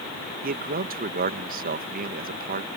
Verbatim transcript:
He had grown to regard himself merely as a part